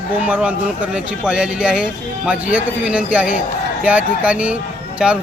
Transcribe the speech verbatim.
बोंब मारून आंदोलन करण्याची पाळी आलेली आहे। माझी एकच विनंती आहे, त्या ठिकाणी चार